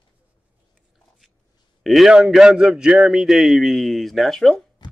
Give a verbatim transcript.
Young Guns of Jeremy Davies, Nashville.